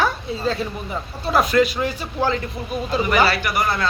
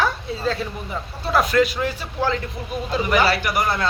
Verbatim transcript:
এই দেখেন বন্ধুরা কতটা ফ্রেশ রয়েছে, কোয়ালিটি ফুল কবুতর। ভাই লাইটটা ধরুন, আমি